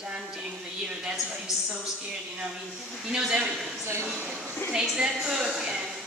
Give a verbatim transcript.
done during the year. That's why he's so scared, you know. He, he knows everything. So he takes that book and